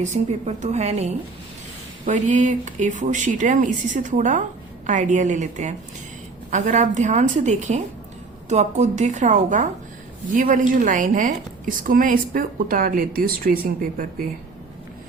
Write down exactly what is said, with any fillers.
Tracing paper तो है नहीं, पर ये ए फोर शीट है, हम इसी से थोड़ा आइडिया ले लेते हैं। अगर आप ध्यान से देखें तो आपको दिख रहा होगा ये वाली जो लाइन है इसको मैं इस पे उतार लेती हूँ इस ट्रेसिंग पेपर पे।